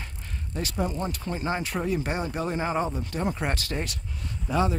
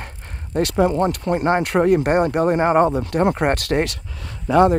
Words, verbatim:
They spent one point nine trillion dollars bailing, bailing out all the Democrat states. Now they're